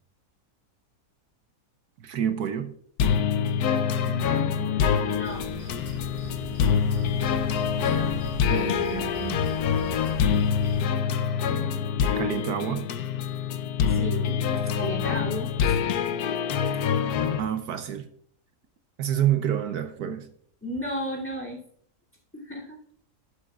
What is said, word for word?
Frío pollo. Caliente agua. Sí, caliente agua. Ah, fácil. Haces un microondas, pues. No, no es.